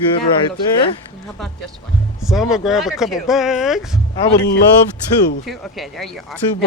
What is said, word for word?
Good right there. Good. How about this one? So I'm gonna grab a couple bags. I would love two. Two? Okay, there you are. Two